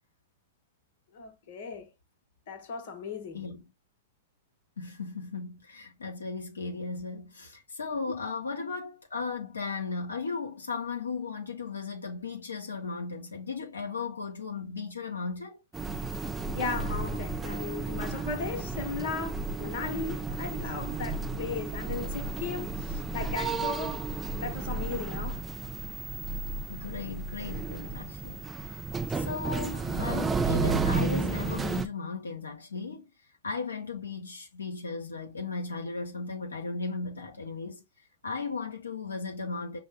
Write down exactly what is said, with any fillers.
Okay, that was amazing. Yeah. That's very scary as well. So, uh, what about uh, Dan? Are you someone who wanted to visit the beaches or mountains? Like, did you ever go to a beach or a mountain? Yeah, mountain. And Madhya Pradesh, Simla, Manali. I love that place. And in Sikkim, like Gangtok, that was amazing, huh? Great, great, actually. So, uh, I never went to mountains actually. I went to beach beaches like in my childhood or something, but I don't remember that. Anyways, I wanted to visit the mountain